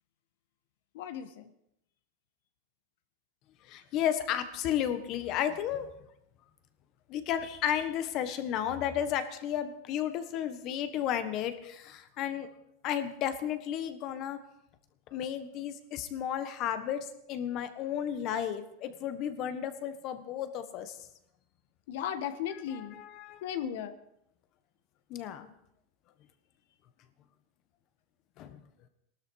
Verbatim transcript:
What do you say? Yes, absolutely. I think we can end this session now. That is actually a beautiful way to end it. And I definitely gonna make these small habits in my own life. It would be wonderful for both of us. Yeah, definitely. Same here. Yeah.